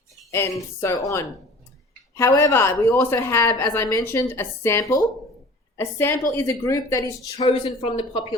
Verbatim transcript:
and so on. However, we also have, as I mentioned, a sample. A sample is a group that is chosen from the population.